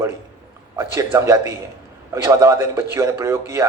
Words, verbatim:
बड़ी अच्छी एग्ज़ाम जाती है। अभी समाधान ने बच्चियों ने प्रयोग किया